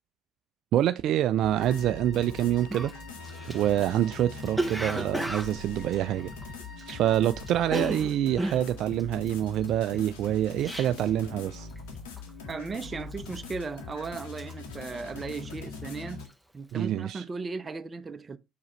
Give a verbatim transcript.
بقول لك ايه، انا قاعد زهقان بقالي كام يوم كده، وعندي شويه فراغ كده عايز اسده باي حاجه. فلو تقترح عليا اي حاجه اتعلمها، اي موهبه، اي هوايه، اي حاجه اتعلمها بس. آه، ماشي، يعني مفيش مشكلة. أولا الله يعينك. آه، قبل أي شيء. ثانيا أنت ممكن أصلا ماشي. تقول لي إيه الحاجات اللي أنت بتحبها؟